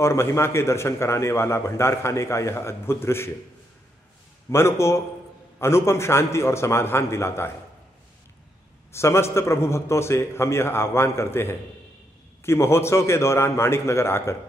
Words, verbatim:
और महिमा के दर्शन कराने वाला भंडार खाने का यह अद्भुत दृश्य मन को अनुपम शांति और समाधान दिलाता है। समस्त प्रभु भक्तों से हम यह आह्वान करते हैं कि महोत्सव के दौरान माणिक नगर आकर